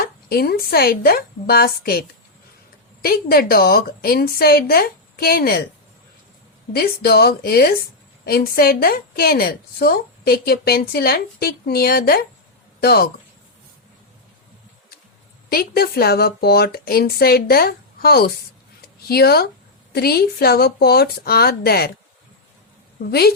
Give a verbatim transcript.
inside the basket. Take the dog inside the kennel. This dog is inside the kennel. So take your pencil and tick near the dog. Take the flower pot inside the house. Here three flower pots are there. Which